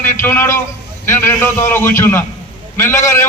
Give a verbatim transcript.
ఇట్లున్నాడు, నేను రెండో తోలో కూర్చున్నా. మెల్లగా